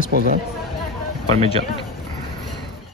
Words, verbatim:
Sposa parmigiano.